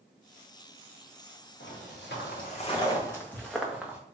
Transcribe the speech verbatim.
(no speech)